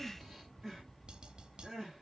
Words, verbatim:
(no speech)